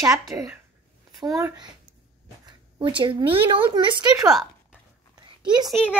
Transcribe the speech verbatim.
chapter four, which is Mean Old Mister Crop. Do you see that?